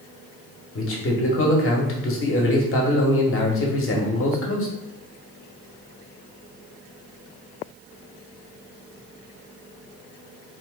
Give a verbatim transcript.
Which biblical account does the earliest Babylonian narrative resemble most closely?